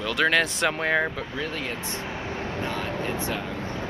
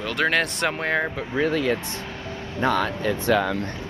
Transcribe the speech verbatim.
wilderness somewhere, but really it's not. It's um